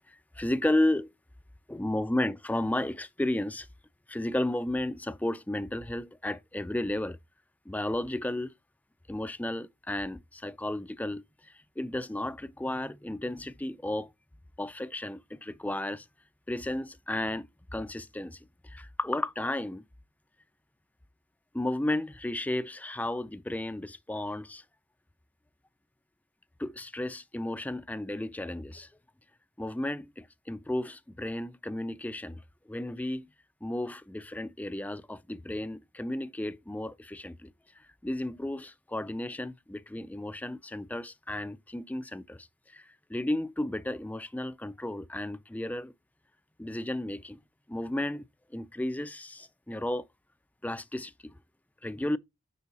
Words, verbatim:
Physical movement, from my experience, physical movement supports mental health at every level, biological, emotional, and psychological. It does not require intensity or perfection, it requires presence and consistency. Over time, movement reshapes how the brain responds to stress, emotion, and daily challenges. Movement ex- improves brain communication. When we move, different areas of the brain communicate more efficiently. This improves coordination between emotion centers and thinking centers, leading to better emotional control and clearer decision making. Movement increases neuroplasticity. Regular